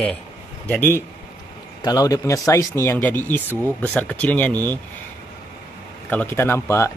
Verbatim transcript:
Oke, jadi kalau dia punya size nih yang jadi isu besar kecilnya nih, kalau kita nampak